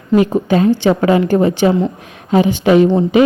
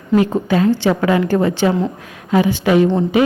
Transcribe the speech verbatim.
మీకు థ్యాంక్స్ చెప్పడానికి వచ్చాము. అరెస్ట్ అయి ఉంటే